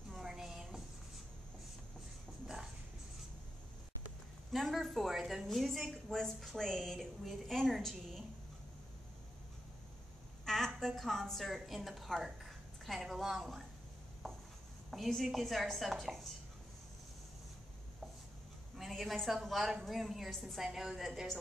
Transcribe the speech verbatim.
morning. That. Number four, the music was played with energy at the concert in the park. It's kind of a long one. Music is our subject. I'm going to give myself a lot of room here since I know that there's a